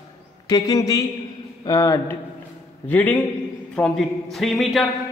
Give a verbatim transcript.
taking the uh, reading from the three meter